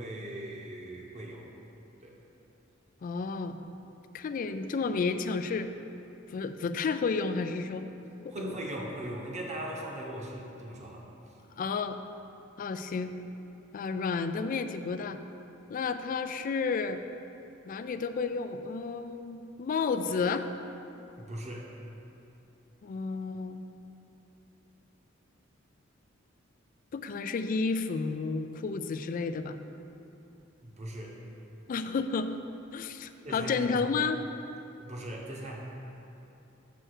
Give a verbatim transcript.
会会有，对。哦，看你这么勉强，是不不太会用，还是说？会会用会用，应该大家都放在卧室，这么说好了。哦哦，行，啊，软的面积不大，那它是男女都会用，嗯，帽子，不是，嗯，不可能是衣服、裤子之类的吧？不是，好，再猜，再猜，枕头吗？不是，再猜，